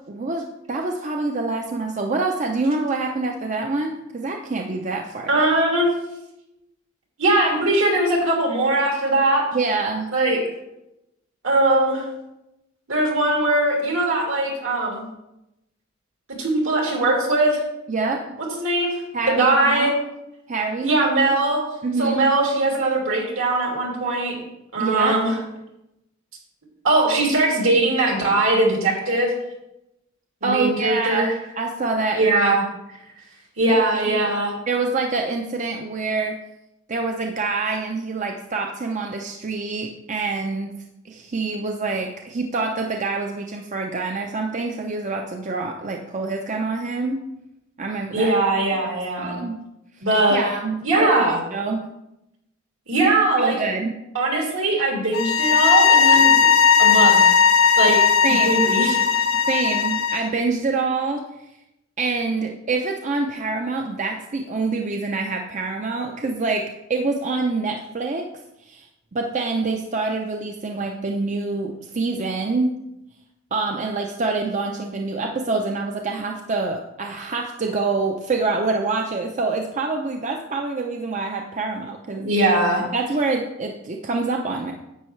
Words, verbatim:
was that was probably the last one I saw. What else? Do you remember what happened after that one? Because that can't be that far back. Um, yeah, I'm pretty sure there was a couple more after that. Yeah. Like, um, there's one where, you know that, like, um, the two people that she works with? Yeah. What's his name? Harry. The guy. Harry. Yeah, Mel. Mm-hmm. So Mel, she has another breakdown at one point. Um, yeah. Oh, she starts dating that guy, the detective. Oh, yeah. I saw that. Yeah. Yeah, yeah. There was like an incident where there was a guy and he like stopped him on the street and he was like, he thought that the guy was reaching for a gun or something. So he was about to draw, like pull his gun on him. I remember that. Yeah, yeah, yeah. Um, but yeah. Yeah. Yeah. yeah like, good. Honestly, I binged it all in like a month. Like, same. Same. I binged it all. And if it's on Paramount, that's the only reason I have Paramount. Because, like, it was on Netflix. But then they started releasing, like, the new season. Um, and, like, started launching the new episodes. And I was like, I have to, I have to go figure out where to watch it. So it's probably, that's probably the reason why I have Paramount. Because yeah, that's where it, it, it comes up on it.